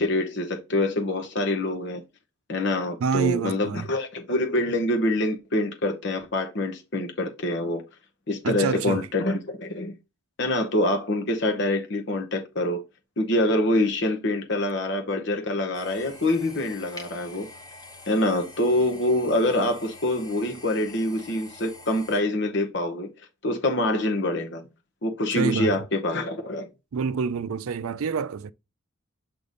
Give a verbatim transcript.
अच्छे रेट्स दे सकते हो, ऐसे बहुत सारे लोग हैं, है ना? हाँ, ये तो बात तो मतलब है। वो है कि पूरी बिल्डिंग की बिल्डिंग पेंट करते हैं, अपार्टमेंट्स पेंट करते हैं वो, इस तरह अच्छा, से अच्छा। कॉन्ट्रैक्ट, है ना? तो आप उनके साथ डायरेक्टली कांटेक्ट करो, क्योंकि अगर वो एशियन पेंट का लगा रहा है, बर्जर का लगा रहा है, या कोई भी पेंट लगा रहा है वो, है ना? तो वो अगर आप उसको वही क्वालिटी उसी से कम प्राइस में दे पाओगे, तो उसका मार्जिन बढ़ेगा, वो खुशी सही खुशी बात है। आपके पास आएगा। बिल्कुल बिल्कुल सही बात, ये बात तो सही।